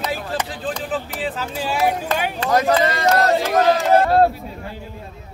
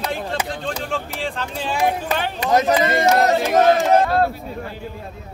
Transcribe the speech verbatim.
Club से जो जो लोग भी है सामने है।